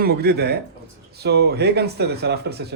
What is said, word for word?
ಮುಗಿದಿದೆ. ಸೊ ಹೇಗೆ ಅನಿಸ್ತದೆ ಸರ್ ಆಫ್ಟರ್ ಸೆಷನ್?